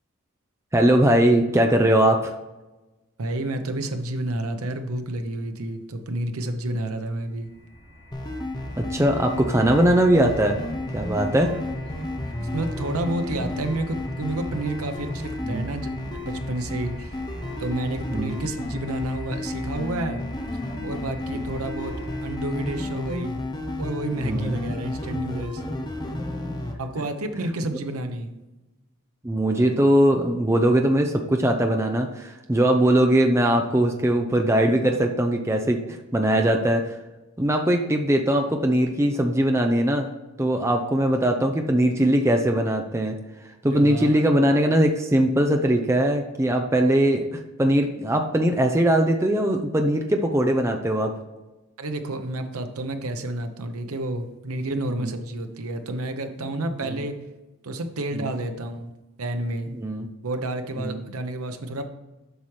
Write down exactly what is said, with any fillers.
Hello भाई, क्या कर रहे हो आप? भाई मैं तो अभी सब्जी बना रहा था यार, भूख लगी हुई थी तो पनीर की सब्जी बना रहा था मैं भी। अच्छा, आपको खाना बनाना भी आता है? क्या बात है। मतलब थोड़ा बहुत ही आता है मेरे को, क्योंकि मेरे को पनीर काफ़ी अच्छा लगता है ना, जब बचपन से ही। तो मैंने एक पनीर की सब्जी बनाना हुआ सीखा हुआ है। और बाकी थोड़ा बहुत अंडों की डिश हो गई, और वही मैगी वगैरह इंस्टेंट नूडल्स। आपको आती है पनीर की सब्जी बनानी? मुझे तो बोलोगे तो मुझे सब कुछ आता है बनाना। जो आप बोलोगे मैं आपको उसके ऊपर गाइड भी कर सकता हूँ कि कैसे बनाया जाता है। तो मैं आपको एक टिप देता हूँ। आपको पनीर की सब्जी बनानी है ना, तो आपको मैं बताता हूँ कि पनीर चिल्ली कैसे बनाते हैं। तो अरे पनीर वाह। चिल्ली का बनाने का ना एक सिंपल सा तरीका है कि आप पहले पनीर आप पनीर ऐसे ही डाल देते हो या पनीर के पकोड़े बनाते हो आप? अरे देखो, मैं बताता हूँ मैं कैसे बनाता हूँ, ठीक है। वो पनीर की जो नॉर्मल हम्म। सब्जी होती है तो मैं करता हूँ ना, पहले थोड़ा सा तेल हम्म। डाल देता हूँ पैन में। हम्म। वो डाल के बाद हम्म। डालने के बाद उसमें थोड़ा